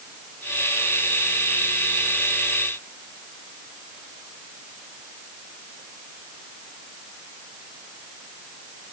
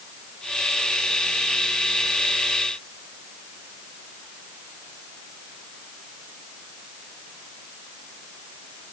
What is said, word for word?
(no speech)